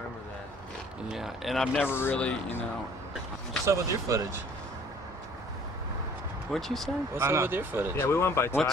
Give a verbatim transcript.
remember that. Yeah, and I've never really, you know. What's up with your footage? What'd you say? What's up with your footage? Yeah, we went by time.